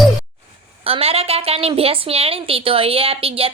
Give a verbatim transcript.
અમારા કાકાની ભેંસ વ્યાણી હતી તો એ આપી ગયા